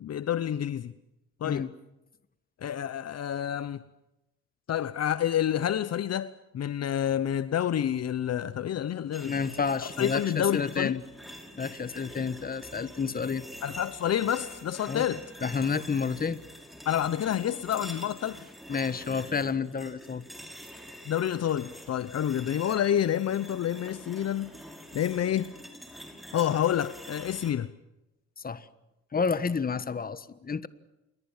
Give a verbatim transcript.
بالدوري الانجليزي. طيب آه طيب هل الفريق ده من من الدوري ال... طب ايه ده؟ ليه ما ينفعش مالكش اسئلتين مالكش اسئلتين انت سالتني سؤالين. انا سالت سؤالين بس، ده السؤال الثالث. احنا بناكل مرتين. انا بعد كده هجس بقى من المره الثالثه. ماشي، هو فعلا من الدوري الايطالي. الدوري الايطالي. طيب حلو جدا. يبقى ولا ايه، لا اما انتر لا اما اس ميلان لا اما ايه اه هقول لك اس ميلان. صح، هو الوحيد اللي معاه سبعه اصلا. انت